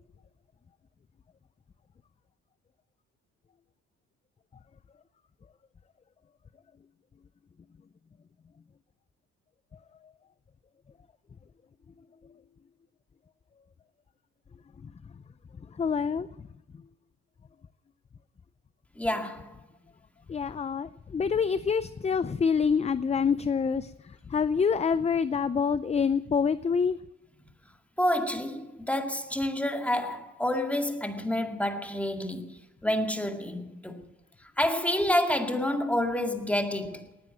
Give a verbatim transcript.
Hello? Yeah. Yeah, uh, by the way, if you're still feeling adventurous, have you ever dabbled in poetry? Poetry, that's genre I always admired but rarely ventured into. I feel like I do not always get it.